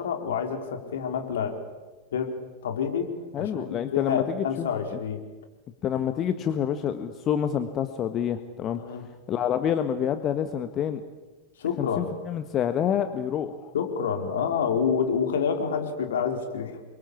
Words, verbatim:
وعايز اكسب فيها مبلغ غير طبيعي حلو. لا انت لما تيجي تشوف خمسة وعشرين. انت لما تيجي تشوف يا باشا السوق مثلا بتاع السعودية، تمام، العربية لما بيعدي عليها سنتين خمسين في شكرا المية من سعرها بيروح. شكرا اه و- وخلي بالك محدش بيبقى عايز يشتريها.